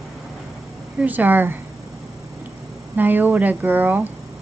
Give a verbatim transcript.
Here's our Nyota girl.